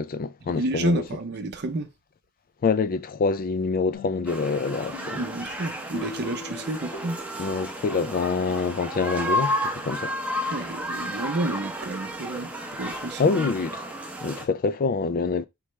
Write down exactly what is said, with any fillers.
Exactement. En il est jeune aussi. Apparemment, il est très bon. Ouais, là il est trois, il est numéro trois mondial à l'heure actuelle. Il a quel âge tu sais par contre euh, Je crois qu'il a vingt, vingt et un, vingt-deux ans, quelque chose comme ça. Ouais, il est bon le mec quand même. Ah oui, oui, il est très très fort. Hein. Il y en a